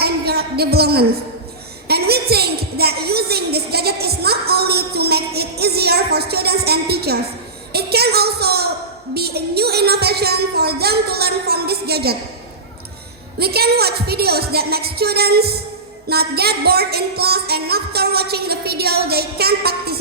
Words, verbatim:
and product development. And we think that using this gadget is not only to make it easier for students and teachers, it can also be a new innovation for them to learn from this gadget. We can watch videos that make students not get bored in class, and after watching the video, they can practice